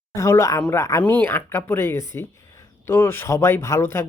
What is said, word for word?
হলো আমরা আমি আটকা পড়ে গেছি। তো সবাই ভালো থাকবেন।